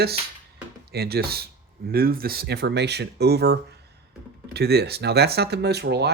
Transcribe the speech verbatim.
this and just move this information over to this. Now, that's not the most reliable